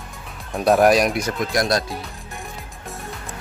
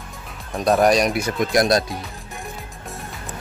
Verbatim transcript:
antara yang disebutkan tadi.